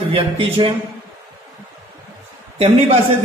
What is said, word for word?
વ્યક્તિ છે તેમની પાસે